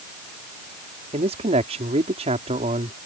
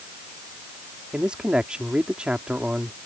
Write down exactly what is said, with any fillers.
In this connection, read the chapter on